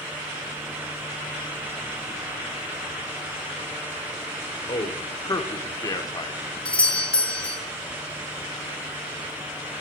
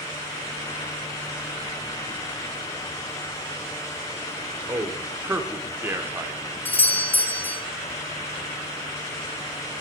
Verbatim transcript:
Oh, perfect damn height.